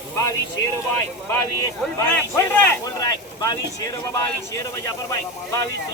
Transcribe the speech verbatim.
बावीस शेरवाय बावीस बावीस बावीस शेरवा बावीस शेरवा बावीस शेरवा जाफर भाई बावीस